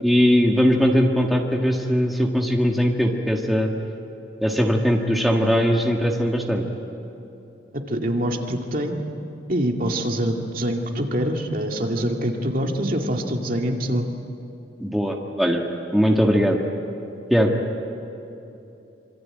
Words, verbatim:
e vamos mantendo contacto a ver se, se eu consigo um desenho teu, porque essa, essa vertente dos samurais interessa-me bastante. Então, eu mostro o que tenho e posso fazer o desenho que tu queiras. É só dizer o que é que tu gostas e eu faço o desenho em pessoa. Boa, olha, muito obrigado. Tiago,